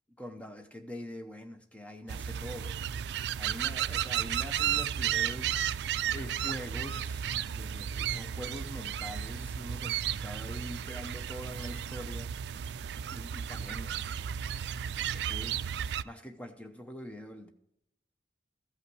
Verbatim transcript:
con Dado. Es que D and D, bueno, es que ahí nace todo. Ahí, o sea, ahí nacen los primeros eh, juegos, eh, son juegos mentales, uno complicado ahí creando toda la historia. Y, y también, eh, más que cualquier otro juego de video, el